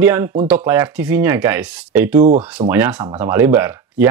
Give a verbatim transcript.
Kemudian untuk layar T V-nya guys, yaitu semuanya sama-sama lebar.